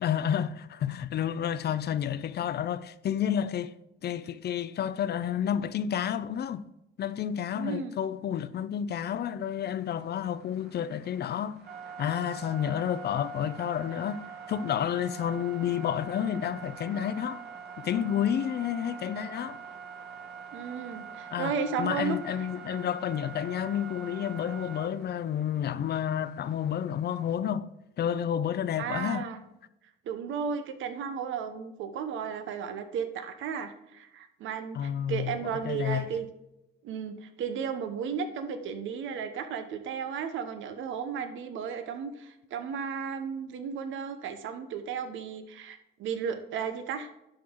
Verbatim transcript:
À, đúng rồi, sao sao nhớ cái trò đó rồi, hình như là cái cái cái cái trò trò đó là nằm ở trên cao đúng không, nằm trên cao rồi Ừ. câu cùng được nằm trên cao á, rồi em đọc đó học cùng trượt ở trên đó. À sao nhớ rồi, có có cái trò đó nữa. Lúc đó là son bị bỏ rơi thì đang phải cánh đáy đó, cánh cuối hay, hay cánh đáy đó. Ừ. Rồi À thì xong mà rồi lúc em em em rồi còn nhớ cả nhà mình cùng đi bơi hồ bơi mà ngắm à, tắm hồ bơi ngắm hoàng hôn không, trời cái hồ bơi nó đẹp quá ha. à đúng rồi, cái cảnh hoàng hôn ở Phú Quốc gọi là phải gọi là tuyệt tác á. Mà À, cái em quá còn trời nghĩ là đẹp. cái ừ, cái điều mà vui nhất trong cái chuyến đi là, là chắc là chú Teo á. Sao còn nhớ cái hôm mà đi bơi ở trong trong uh, VinWonder, cái xong chú Teo bị bị lự- à, gì ta,